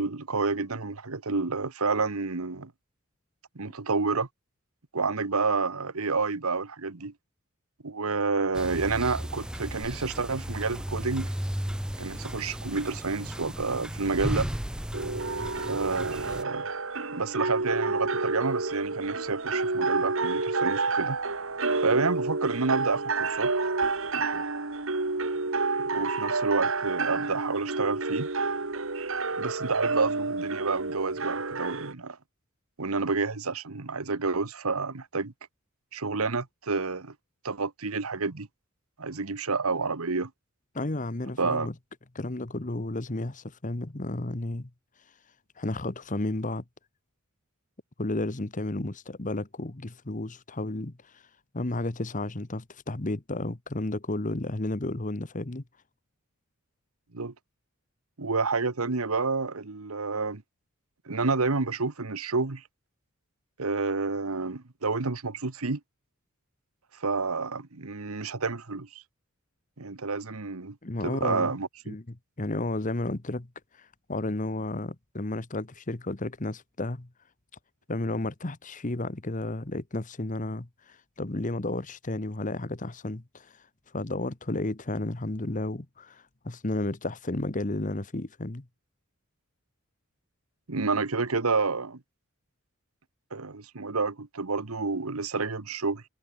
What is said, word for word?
قوية جدا، ومن الحاجات اللي فعلا متطورة. وعندك بقى إيه آي بقى والحاجات دي. ويعني أنا كنت كان نفسي أشتغل في مجال الكودينج، كان نفسي أخش كمبيوتر ساينس وأبقى في المجال ده. آه، بس دخلت يعني لغات الترجمة، بس يعني كان نفسي أخش في مجال بقى كمبيوتر ساينس وكده. فيعني بفكر إن أنا أبدأ أخد كورسات، وفي نفس الوقت أبدأ أحاول أشتغل فيه. بس أنت عارف بقى ظروف الدنيا بقى والجواز بقى وكده، وإن وإن أنا بجهز عشان عايز أتجوز، فمحتاج شغلانة ت- تغطي لي الحاجات دي. عايز أجيب شقة وعربية. ايوه يا عم انا ف فاهمك، الكلام ده كله لازم يحصل، فاهم؟ احنا يعني احنا اخوات وفاهمين بعض، كل ده لازم تعمله مستقبلك وتجيب فلوس وتحاول. اهم حاجة تسعى عشان تعرف تفتح بيت بقى، والكلام ده كله اللي اهلنا بيقوله لنا، فاهمني؟ بالظبط. وحاجة تانية بقى ال- إن أنا دايما بشوف إن الشغل، آه، لو أنت مش مبسوط فيه فمش هتعمل فلوس. يعني أنت لازم ما اه تبقى مبسوط. م- يعني اه زي ما انا قلت لك، حوار ان هو لما انا اشتغلت في شركة قلت لك الناس سبتها، فاهم؟ لو ما ارتحتش فيه بعد كده لقيت نفسي ان انا طب ليه ما ادورش تاني وهلاقي حاجات احسن. فدورت ولقيت فعلا الحمد لله، وحاسس ان انا مرتاح في المجال اللي انا فيه، فاهمني؟ ما أنا كده كده، آه، اسمه إيه ده، كنت برضو لسه راجع من الشغل.